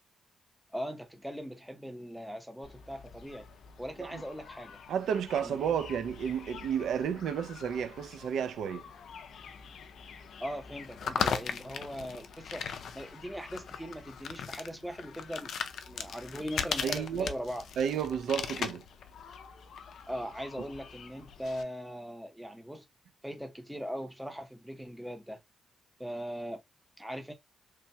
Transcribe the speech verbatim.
اه انت بتتكلم بتحب العصابات وبتاع فطبيعي. ولكن عايز اقول لك حاجه. حتى مش ال... كعصابات يعني، ال- ال- يبقى الريتم بس سريع، قصة سريعة شوية. اه فهمتك. انت اللي هو قصه، ما- اديني احداث كتير، ما تدينيش في حدث واحد وتفضل عرضهولي مثلا ثلاث دقايق ايوه، ورا بعض. ايوه بالظبط كده. اه عايز اقول لك ان انت يعني بص، فايتك كتير قوي بصراحه في بريكنج باد ده. ف عارف